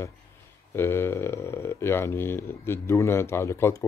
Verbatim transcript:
يعني تدونا تعليقاتكم.